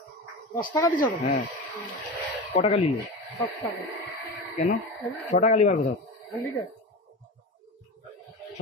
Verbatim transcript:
দশ টাকা দিছো? হ্যাঁ। ক টাকা নিলে? দশ টাকা। কেন? ছ টাকা লিবার কথা।